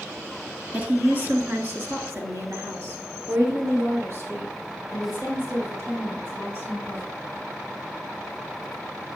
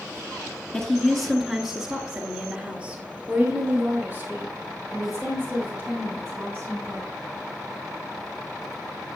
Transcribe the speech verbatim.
Yet he used sometimes to stop suddenly in the house, or even in the yard or street, and would stand still for ten minutes while he thought.